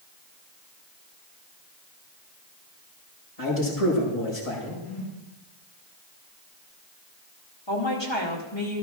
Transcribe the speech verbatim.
I disapprove of boys fighting. Oh, my child, may you